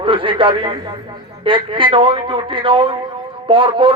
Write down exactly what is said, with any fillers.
শিকারী একটি নয় দুটি নয় পরপর